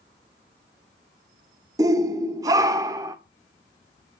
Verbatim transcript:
Ooh, ha!